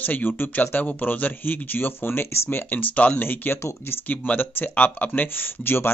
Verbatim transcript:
से यूट्यूब चलता है वो ब्राउजर ही जियो फोन ने इसमें इंस्टॉल नहीं किया, तो जिसकी मदद से आप अपने जियो